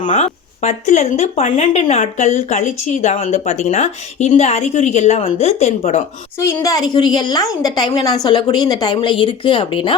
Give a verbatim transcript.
பத்துலேருந்து பன்னெண்டு நாட்கள் கழிச்சு தான் வந்து பார்த்திங்கன்னா இந்த அறிகுறிகள்லாம் வந்து தென்படும். ஸோ இந்த அறிகுறிகள்லாம் இந்த டைமில் நான் சொல்லக்கூடிய இந்த டைமில் இருக்குது அப்படின்னா